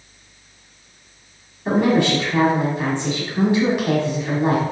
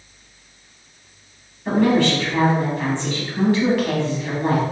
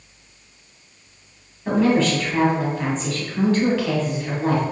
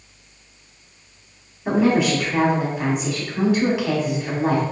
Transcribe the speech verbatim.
But whenever she travelled, I fancied she'd come to a cave as if her life